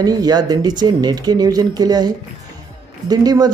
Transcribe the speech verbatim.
या दिंडीचे नेटके नियोजन केले आहे. दिंडीमध्ये